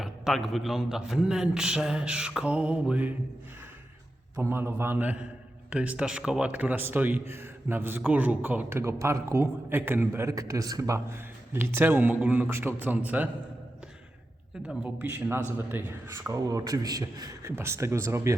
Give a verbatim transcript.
Tak wygląda wnętrze szkoły pomalowane. To jest ta szkoła, która stoi na wzgórzu koło tego parku Eckenberg. To jest chyba liceum ogólnokształcące. Dam w opisie nazwę tej szkoły. Oczywiście chyba z tego zrobię